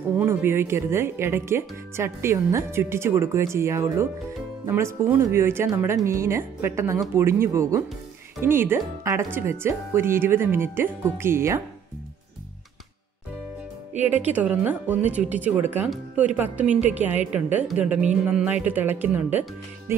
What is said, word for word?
Spoon ഉപയോഗിക്കരുത്. ഇടയ്ക്ക് ചട്ടി ഒന്ന് ചുറ്റിച്ച് കൊടുക്കുകയോ ചെയ്യാവുള്ളൂ. നമ്മൾ സ്പൂൺ ഉപയോഗിച്ചാൽ നമ്മുടെ മീൻ പെട്ടെന്ന് അങ്ങ് പൊടിഞ്ഞു പോകും. ഇനി ഇത് അടച്ചു വെച്ച് ഒരു ഇരുപത് മിനിറ്റ് കുക്ക് ചെയ്യാം. ഇടയ്ക്ക് തുറന്ന് ഒന്ന് ചുറ്റിച്ച് കൊടുക്കാം. ഇപ്പോൾ ഒരു പത്ത് മിനിറ്റ് ഒക്കെ ആയിട്ടുണ്ട്. ഇതുണ്ട്, മീൻ നന്നായിട്ട് തിളയ്ക്കുന്നുണ്ട്. ഇത്